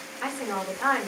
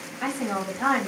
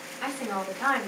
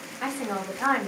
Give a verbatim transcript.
I sing all the time.